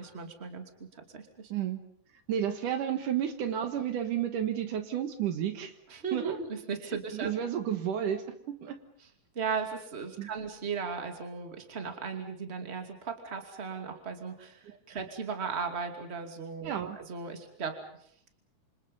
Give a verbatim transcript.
Ist manchmal ganz gut tatsächlich. Mhm. Ne, das wäre dann für mich genauso wieder wie mit der Meditationsmusik. Ist nichts für dich, Das wäre so gewollt. Ja, es ist es kann nicht jeder. Also, ich kenne auch einige, die dann eher so Podcasts hören, auch bei so kreativerer Arbeit oder so. Ja. Also, ich glaube